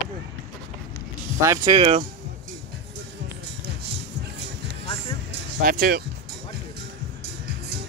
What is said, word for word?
Five two. Five two. Five two.